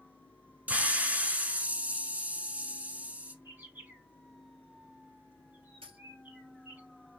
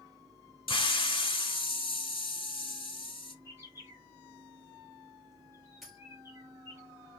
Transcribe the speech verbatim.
(no speech)